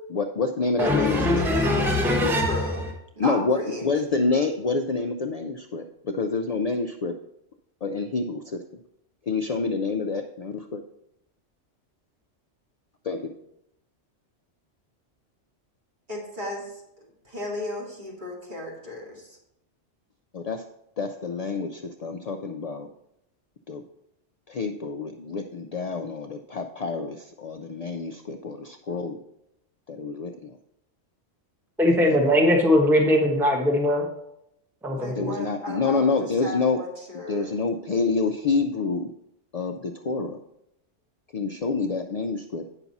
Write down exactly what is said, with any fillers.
What What's the name of that manuscript? No, what What is the name? What is the name of the manuscript? Because there's no manuscript in Hebrew, sister. Can you show me the name of that manuscript? Thank you. It says Paleo-Hebrew characters. Oh, that's that's the language, sister. I'm talking about the paper written down, or the papyrus, or the manuscript, or the scroll that it was written on. So you saying the language it was written in is not good enough? Okay. There was not. No, no, no. There's no. There's no Paleo-Hebrew of the Torah. Can you show me that manuscript